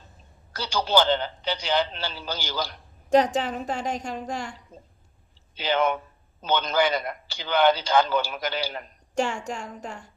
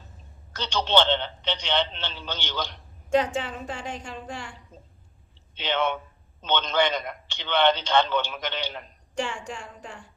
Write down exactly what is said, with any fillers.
คือทุกงวดเลยนะแต่ที่นั่นบางอยู่ก่อนจ้าจ้าหลวงตาได้ค่ะหลวงตาที่เอาบนไว้นั่นนะคิดว่าอธิษฐานบนมันก็ได้นั่นจ้าจ้าหลวงตา